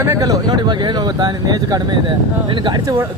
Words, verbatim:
Gayle ನೋಡಿ, ಇವಾಗ ಏನು ಗೊತ್ತಾ, ನಿನ್ನ ಏಜ್ ಕಡಿಮೆ ಇದೆ, ನಿನ್ನ ಗಾಡಿ